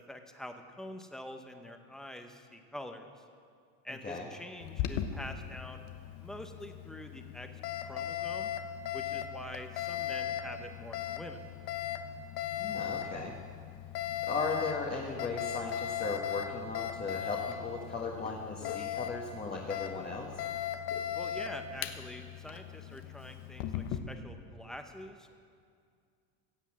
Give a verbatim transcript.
affects how the cone cells in their eyes see colors. And this Okay. change is passed down mostly through the X chromosome, which is why some men have it more than women. Oh, okay. Are there any ways scientists are working on to help people with color blindness see colors more like everyone else? Well, yeah, actually, scientists are trying things like special glasses